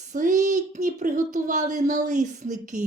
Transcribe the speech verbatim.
Ситні приготували налисники.